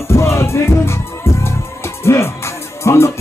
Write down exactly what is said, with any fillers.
Plug, nigga. Yeah, I'm the